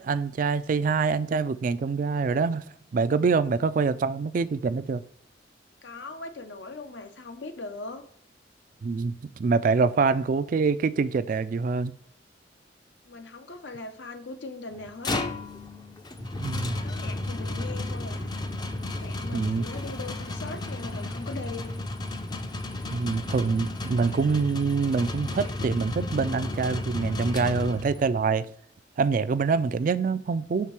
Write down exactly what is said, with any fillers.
Anh trai Say Hi, anh trai vượt ngàn chông gai rồi đó. Bạn có biết không, bạn có coi giờ coi mấy cái chương trình đó chưa? Có quá trời nổi luôn mà sao không biết được. Ừ. Mà bạn là fan của cái cái chương trình nào nhiều hơn? Mình không có phải là fan của chương trình nào hết. Có nhạc thì mình nghe thôi à. Mẹ mình Ừ. nói đi đua concert nhưng mà mình không có đi. Ừ. Thường mình cũng mình cũng thích, thì mình thích bên anh trai vượt ngàn chông gai hơn, mình thấy thể loại âm nhạc của bên đó mình cảm giác nó phong phú